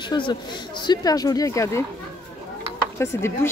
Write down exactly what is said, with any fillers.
Chose super jolie, regardez. Ça c'est des bougies.